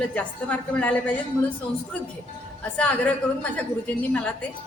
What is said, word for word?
जास्त मार्क मिळाले पाहिजेत म्हणून संस्कृत घे असा आग्रह करून माझ्या गुरुजींनी मला ते